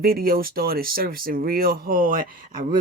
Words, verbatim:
video started surfacing real hard. I really